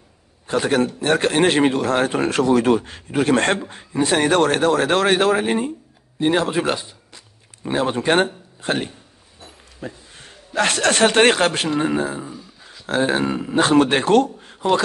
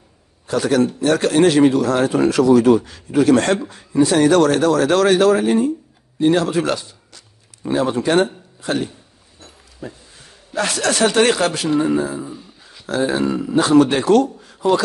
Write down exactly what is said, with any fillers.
خاطر كان ينجم يدور، ها نشوفوه يدور يدور كما يحب، الإنسان يدور يدور يدور يدور لين لين يهبط في بلاصته، لين يهبط مكانه خليه. أسهل طريقة باش نخدموا الديكو هو